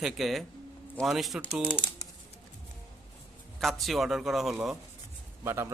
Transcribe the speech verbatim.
থেকে one is to two kacchi order করা হলো, বাট আমরা